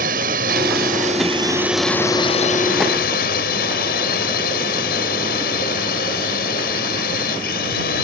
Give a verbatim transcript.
(no speech)